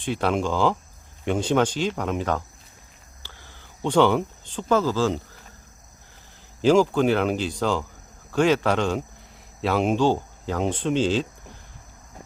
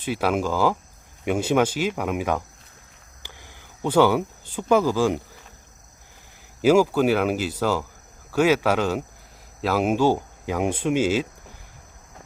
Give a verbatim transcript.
수 있다는 거 명심하시기 바랍니다. 우선 숙박업은 영업권이라는 게 있어 그에 따른 양도, 양수 및